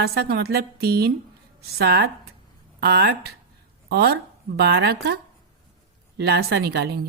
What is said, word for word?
आसा का मतलब तीन, सात, आठ और बारह का लासा निकालेंगे।